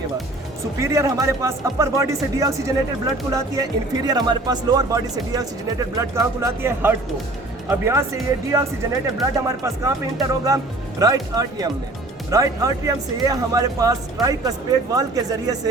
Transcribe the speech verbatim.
Superior हमारे पास upper body से deoxygenated blood को लाती है, इन्फीरियर हमारे पास लोअर बॉडी से डीऑक्सीजनेटेड ब्लड कहाँ को लाती है, हार्ट को। अब यहाँ से ये डीऑक्सीजनेटेड ब्लड हमारे पास कहाँ पे इंटर होगा, राइट आर्टरियम में। राइट आर्टरियम से ये हमारे पास ट्राइकस्पेड वाल्व के जरिए से